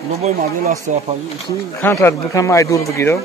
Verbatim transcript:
Любой модель আছে আপনার। খাঁটার বুকা মাই দূর বগিরো।